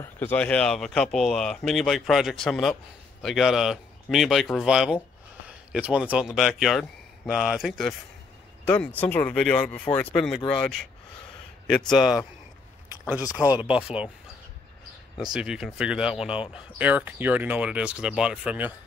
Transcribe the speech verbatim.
because I have a couple uh, mini bike projects coming up. I got a mini bike revival. It's one that's out in the backyard. Uh, I think they've done some sort of video on it before. It's been in the garage. It's uh, I'll just call it a Buffalo. Let's see if you can figure that one out. Eric, you already know what it is because I bought it from you.